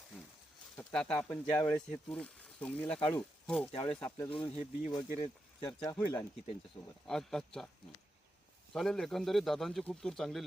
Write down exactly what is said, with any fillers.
फक्त आता आपण ज्या वेळेस हे तूर सोंगणीला काढू हो त्यावेळेस आपल्याजवळून हे बी वगैरे चर्चा होईल आणखी त्यांच्यासोबत. अच्छा चालेल. एकंदरीत दादांची खूप तूर चांगली